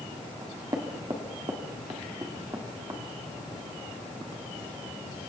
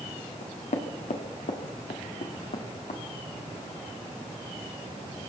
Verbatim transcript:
(no speech)